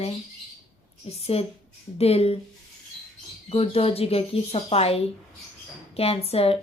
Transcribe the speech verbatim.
इससे दिल, गुर्दों, जिगर की सफाई, कैंसर,